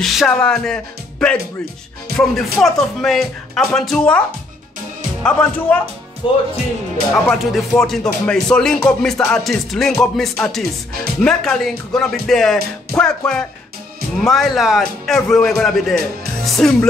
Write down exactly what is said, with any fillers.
Shabane Bedbridge from the fourth of May up until what? Up until what? fourteenth. Up until the fourteenth of May. So link up Mister Artist, link up Miss Artist. Make a link, gonna be there. Kwe kwe, my lad, everywhere gonna be there. Simple.